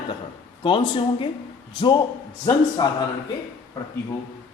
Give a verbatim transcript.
कौन से होंगे? जो जन साधारण के प्रति हो।